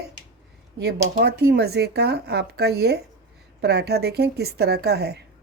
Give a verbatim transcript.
ये बहुत ही मज़े का आपका ये पराठा देखें किस तरह का है।